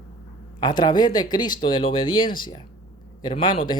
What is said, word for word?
A través de Cristo, de la obediencia, hermanos, de